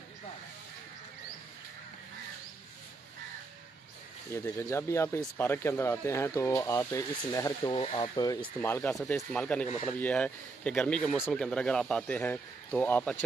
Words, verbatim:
ये देखें, जब भी आप इस पार्क के अंदर आते हैं तो आप इस नहर को आप इस्तेमाल कर सकते हैं। इस्तेमाल करने का मतलब ये है कि गर्मी के मौसम के अंदर अगर आप आते हैं तो आप अच्छे